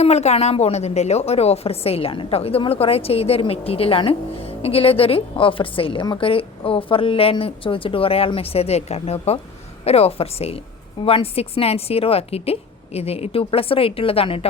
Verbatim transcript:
നമ്മൾ കാണാൻ പോകുന്നതുണ്ടല്ലോ ഒരു ഓഫർ സെയിലാണ് കേട്ടോ. ഇത് നമ്മൾ കുറേ ചെയ്തൊരു മെറ്റീരിയലാണ് എങ്കിലും ഇതൊരു ഓഫർ സെയിൽ. നമുക്കൊരു ഓഫറിലെന്ന് ചോദിച്ചിട്ട് കുറേ ആൾ മെസ്സേജ് അയക്കാറുണ്ട്. അപ്പോൾ ഒരു offer sale one six nine zero ആക്കിയിട്ട് ഇത് ടു പ്ലസ് റേറ്റ് ഉള്ളതാണ് കേട്ടോ.